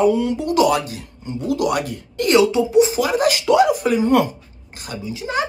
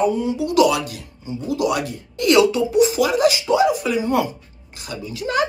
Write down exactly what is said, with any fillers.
um bulldog, um bulldog. E eu tô por fora da história. Eu falei, meu irmão, não sabe de nada.